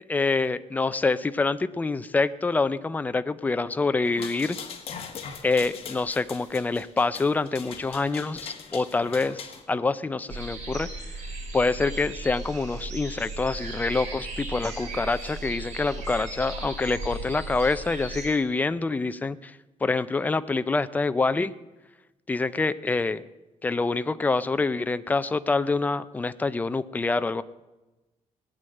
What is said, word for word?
Eh, no sé, si fueran tipo insectos, la única manera que pudieran sobrevivir, eh, no sé, como que en el espacio durante muchos años, o tal vez algo así, no sé, se me ocurre, puede ser que sean como unos insectos así re locos, tipo la cucaracha, que dicen que la cucaracha, aunque le cortes la cabeza, ella sigue viviendo, y dicen, por ejemplo, en la película esta de Wall-E, dicen que, eh, que lo único que va a sobrevivir en caso tal de una, un estallido nuclear o algo